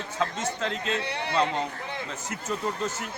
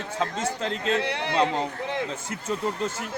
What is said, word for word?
ছাব্বিশ তারিখে শিব চতুর্দশী